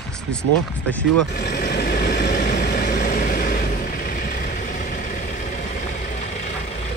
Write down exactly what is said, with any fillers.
снесло, стащило.